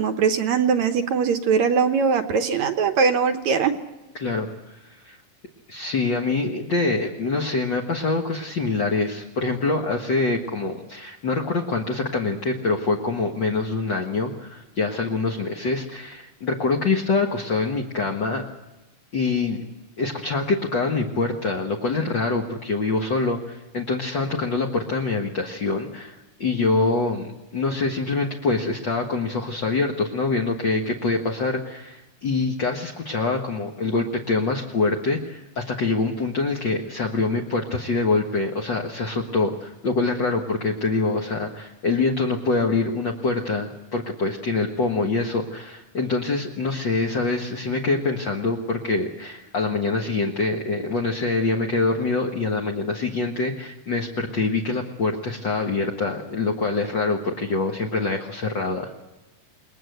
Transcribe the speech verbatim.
como presionándome, así como si estuviera al lado mío, presionándome para que no volteara. Claro. Sí, a mí de, no sé, me ha pasado cosas similares. Por ejemplo, hace como, no recuerdo cuánto exactamente, pero fue como menos de un año, ya hace algunos meses. Recuerdo que yo estaba acostado en mi cama y escuchaba que tocaban mi puerta, lo cual es raro porque yo vivo solo. Entonces estaban tocando la puerta de mi habitación y yo, no sé, simplemente pues estaba con mis ojos abiertos, ¿no? Viendo qué, qué podía pasar y cada vez escuchaba como el golpeteo más fuerte hasta que llegó un punto en el que se abrió mi puerta así de golpe, o sea, se azotó, lo cual es raro porque te digo, o sea, el viento no puede abrir una puerta porque pues tiene el pomo y eso. Entonces, no sé, esa vez sí me quedé pensando porque a la mañana siguiente, eh, bueno, ese día me quedé dormido y a la mañana siguiente me desperté y vi que la puerta estaba abierta, lo cual es raro porque yo siempre la dejo cerrada.